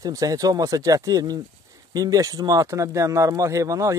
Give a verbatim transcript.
Heç olmasa gətir, min beş yüz manatına bir dənə normal heyvan al.